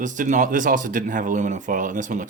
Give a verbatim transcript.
This didn't. This also didn't have aluminum foil, and this one looks